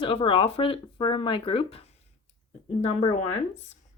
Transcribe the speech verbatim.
Overall for for my group, number ones,